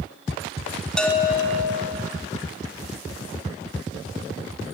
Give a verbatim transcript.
(no speech)